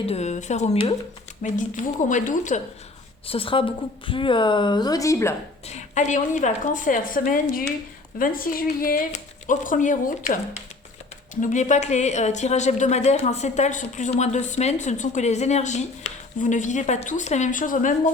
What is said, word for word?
de faire au mieux, mais dites-vous qu'au mois d'août, ce sera beaucoup plus euh, audible. Allez, on y va. Cancer, semaine du vingt-six juillet au premier août. N'oubliez pas que les euh, tirages hebdomadaires hein, s'étalent sur plus ou moins deux semaines. Ce ne sont que les énergies. Vous ne vivez pas tous la même chose au même moment.